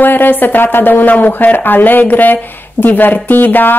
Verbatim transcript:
Se trata de una mujer alegre, divertida,